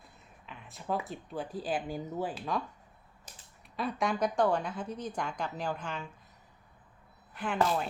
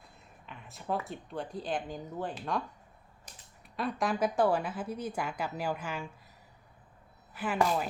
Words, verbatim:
อ่าเฉพาะกิจตัวที่แอดเน้นด้วยเนาะอ่ะตามกันต่อนะคะพี่ๆจ๋ากับแนวทางฮานอย